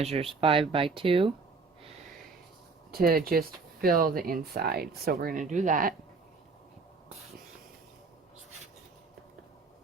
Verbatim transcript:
measures five by two to just fill the inside. So we're going to do that.